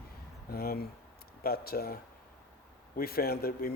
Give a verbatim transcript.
Um, but uh, we found that we